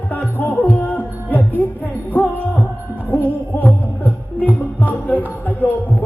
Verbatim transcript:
ตาคออย่าคิดแข่งคอคู่คงนี่มึงต้องเดินตะโยก